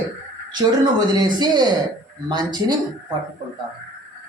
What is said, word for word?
చెడును వదిలేసి మంచిని పట్టుకుంటారు.